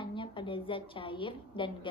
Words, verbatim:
hanya pada zat cair dan gas.